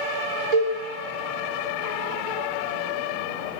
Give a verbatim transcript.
(no speech)